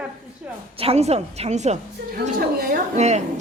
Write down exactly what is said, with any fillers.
장성, 장성. 장성이에요? 네.